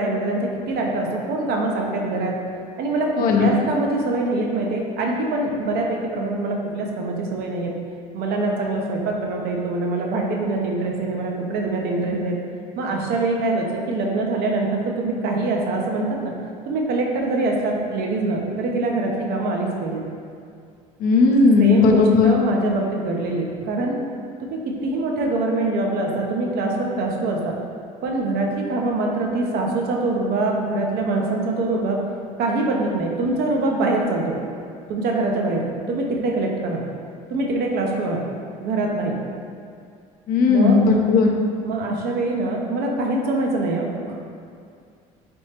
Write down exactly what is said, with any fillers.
ग्रंथ किती लागतं असतं, कोण कामं सांगतात घरात आणि मला हो ना. कुठल्याच कामाची सवय नाही आहे माहिती आहे. आणखी पण बऱ्यापैकी प्रमाणात मला कुठल्याच कामाची सवय नाही आहे. मला ना चांगला स्वयंपाक बनवता येतो, ना मला भांडी धुण्यात इंटरेस्ट आहे, ना मला कपडे धुण्यात इंटरेस्ट आहे. मग अशा वेळी काय व्हायचं, की लग्न झाल्यानंतर तर तुम्ही काहीही असा, असं म्हणतात ना, तुम्ही कलेक्टर जरी असलात लेडीजनं, तरी तिला घरातली कामं आलीच पाहिजेत. हं, सेम गोष्ट बरोबर. माझ्या बाबतीत घडलेली आहे. कारण तुम्ही कितीही मोठ्या गव्हर्नमेंट जॉबला असता, तुम्ही क्लासवर क्लास टू असता, पण घरातली कामं मात्र ती सासूचा तो रुबाब, घरातल्या माणसांचा तो रुबाब काही बदलत नाही. तुमचा रुबाब बाहेर चालतो, तुमच्या घराच्या बाहेर. तुम्ही तिकडे कलेक्टर आहात, तुम्ही तिकडे क्लास टू आहात, घरात नाही. हं, मग बरोबर. मग अशा वेळी ना मला काहीच जमायचं नाही हो.